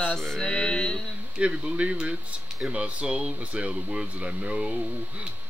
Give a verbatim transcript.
I said, if you believe it in my soul, I say all the words that I know.